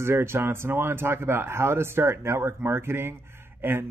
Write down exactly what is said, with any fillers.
This is Eric Johnson. I want to talk about how to start network marketing and